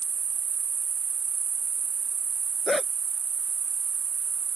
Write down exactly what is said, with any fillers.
(no speech)